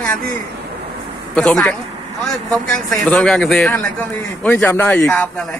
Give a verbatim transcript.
งานที่ปฐมปฐมการเกษตรปฐมการเกษตรนั่นแหละก็มีโอ้ยจำได้อีกครับนั่นแหละ